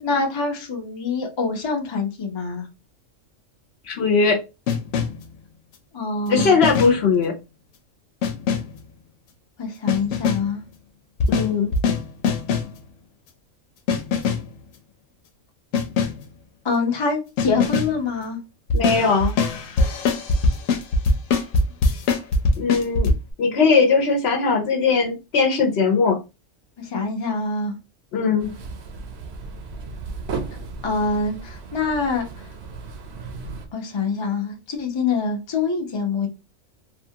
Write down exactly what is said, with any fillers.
那它属于偶像团体吗？属于，嗯，现在不属于。我想一想啊，嗯，嗯，他结婚了吗？没有。嗯，你可以就是想想最近电视节目。我想一想啊，嗯，嗯，那我想一想啊，最近的综艺节目